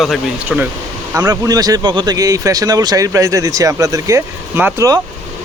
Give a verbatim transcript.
থাকবে স্টোনের। আমরা পূর্ণিমা শাড়ির পক্ষ থেকে এই ফ্যাশনেবল শাড়ির প্রাইসটা দিচ্ছি আপনাদেরকে মাত্র